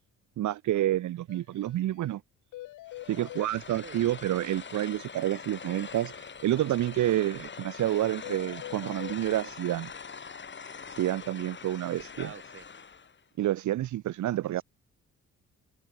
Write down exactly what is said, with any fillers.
más que en el dos mil, porque el dos mil, bueno, sí que jugaba, estaba activo, pero el prime de su carrera fue en los noventa. El otro también que, que me hacía dudar entre con Ronaldinho era Zidane. Zidane también fue una bestia. Wow, sí. Y lo de Zidane es impresionante, porque